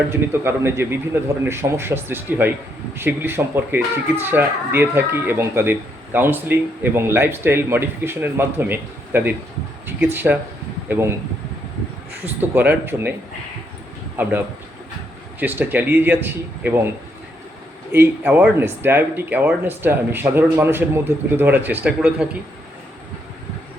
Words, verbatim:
জনিত কারণে যে বিভিন্ন ধরনের সমস্যার সৃষ্টি হয় সেগুলি সম্পর্কে চিকিৎসা দিয়ে থাকি এবং তাদের কাউন্সেলিং এবং লাইফস্টাইল মডিফিকেশনের মাধ্যমে তাদের চিকিৎসা এবং সুস্থ করার জন্যে আমরা চেষ্টা চালিয়ে যাচ্ছি এবং এই অ্যাওয়ারনেস ডায়াবেটিক অ্যাওয়ারনেসটা আমি সাধারণ মানুষের মধ্যে তুলে ধরার চেষ্টা করে থাকি।